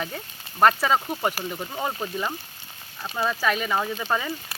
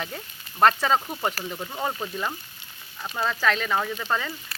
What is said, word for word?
লাগে, বাচ্চারা খুব পছন্দ করবে। অল্প দিলাম, আপনারা চাইলে নাও যেতে পারেন।